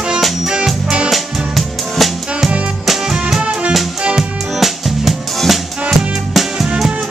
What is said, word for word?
(no speech)